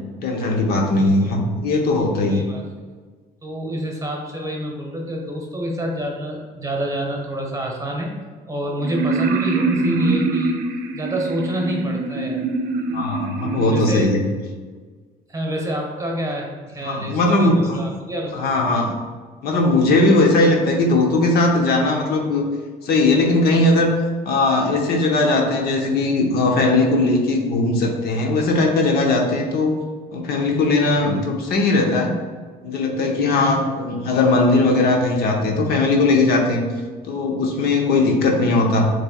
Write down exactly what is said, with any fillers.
Tension की बात नहीं है, हाँ ये तो होता ही वही है। बात है। तो इस हिसाब से वही मैं बोल रहा हूँ कि दोस्तों के साथ ज़्यादा ज़्यादा जाना थोड़ा सा आसान है, और मुझे पसंद भी है इसीलिए कि ज़्यादा सोचना नहीं पड़ता है यार। हाँ वो तो वैसे, सही है। हाँ, वैसे आपका क्या ख्याल हाँ है इस बारे में, मतलब, मतलब आपको क्या पसंद हाँ है? हाँ, मतलब मुझे भी वैसा ही लगता है कि दोस्तों के साथ जाना मतलब सही है, लेकिन कहीं अगर आ, ऐसे जगह जाते हैं जैसे कि फैमिली को लेके घूम सकते हैं, वैसे टाइप का जगह जाते हैं तो फैमिली को लेना मतलब सही रहता है। मुझे लगता है कि हाँ, अगर मंदिर वगैरह कहीं जाते हैं तो फैमिली को लेके जाते हैं, तो उसमें कोई दिक्कत नहीं होता।